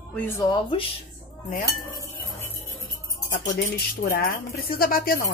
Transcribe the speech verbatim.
os ovos, né? Pra poder misturar. Não precisa bater, não.